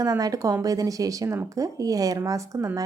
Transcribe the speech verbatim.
നന്നായിട്ട് കോംബ് ചെയ്തതിന് ശേഷം നമുക്ക് ഈ ഹെയർ മാസ്ക് നന്നായി